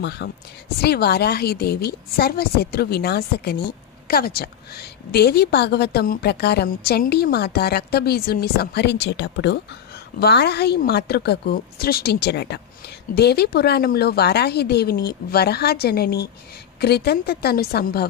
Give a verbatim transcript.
నమః. శ్రీ వారాహిదేవి సర్వశత్రు వినాశకని కవచ. దేవి భాగవతం ప్రకారం చండీమాత రక్తబీజుణ్ణి సంహరించేటప్పుడు వారాహి మాతృకకు సృష్టించినట. దేవి పురాణంలో వారాహిదేవిని వరహాజనని కృతంతతను సంభవ